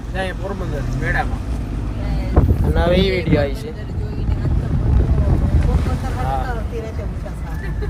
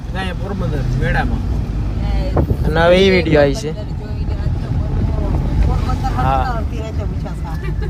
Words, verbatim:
નહીં પોરબંદર મેળામાં નવી વિડીયો આવી છે.